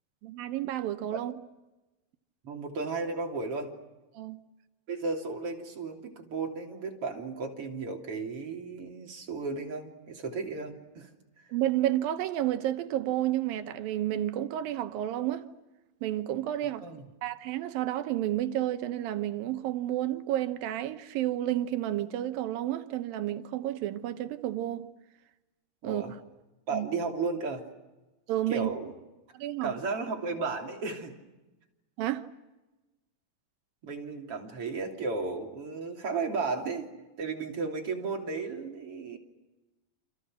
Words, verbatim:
Hai đến ba buổi cầu lông. Một một tuần hai đến ba buổi luôn. Ờ. Bây giờ rộ lên cái xu hướng pickleball đấy, không biết bạn có tìm hiểu cái xu hướng đấy không, cái sở thích đấy không? mình mình có thấy nhiều người chơi pickleball, nhưng mà tại vì mình cũng có đi học cầu lông á, mình cũng có đi học Không. ba tháng sau đó thì mình mới chơi, cho nên là mình cũng không muốn quên cái feeling khi mà mình chơi cái cầu lông á, cho nên là mình cũng không có chuyển qua chơi pickleball. Ừ. Ủa, bạn đi học luôn cơ? Ừ, mình Kiểu có đi học. cảm giác nó học người bản ấy. Hả? Mình cảm thấy kiểu ừ, khá bài bản đấy, tại vì bình thường mấy cái môn đấy